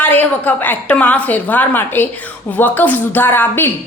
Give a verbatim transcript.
એ વકફ એક્ટમાં ફેરફાર માટે વકફ સુધારા બિલ